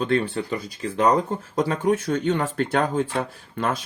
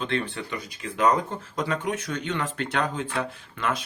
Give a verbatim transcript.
Подивимося трошечки здалеку. От накручую, і у нас підтягується наш